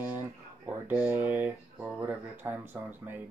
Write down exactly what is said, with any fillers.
or day or whatever the time zone's made.